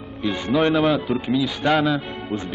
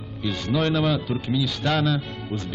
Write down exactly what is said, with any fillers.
из знойного Туркменистана, Узбекистана.